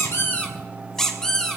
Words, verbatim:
(no speech)